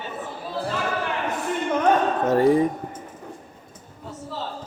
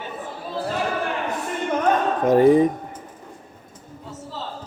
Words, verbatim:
Farid.